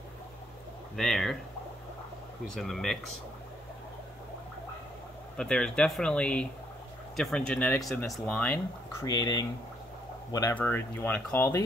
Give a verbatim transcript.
there who's in the mix. But there's definitely different genetics in this line, creating whatever you want to call these.